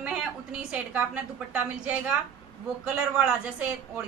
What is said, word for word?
में है उतनी शेड का अपना दुपट्टा मिल जाएगा। वो कलर वाला जैसे